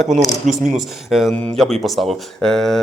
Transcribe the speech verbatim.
Так воно плюс-мінус я би і поставив.